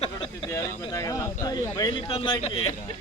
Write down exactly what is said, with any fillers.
ಕೊಡುತ್ತಿದ್ದೆ, ಬಯಲಿ ತಂದಾಕಿ